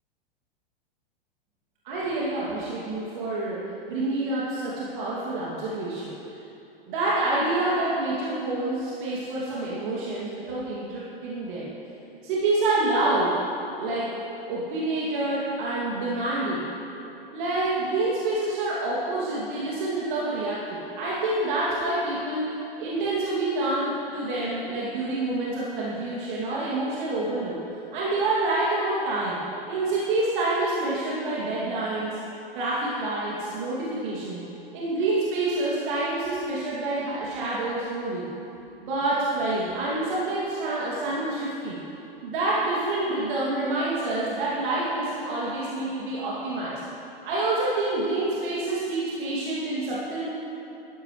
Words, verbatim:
I really appreciate you for bringing up such a powerful observation. That idea that nature holds space for some emotions without interrupting them. Cities are loud, like opinionated and demanding. Like green spaces are opposite, they listen without reacting. I think that's why people intensively turn to them like during moments of confusion or emotional overload. And you are right about time. In cities, time is measured by deadlines, traffic lights, notifications. In green spaces, time is measured by ha- shadows moving, birds flying, and sometimes sun sun shifting. That different rhythm reminds us that life doesn't always need to be optimized. I also think green spaces teach patience in subtle